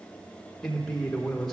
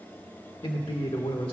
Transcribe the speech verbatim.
In the beard, a word.